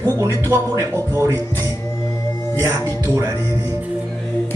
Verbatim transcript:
Kuko ni twabone authority ya itura riri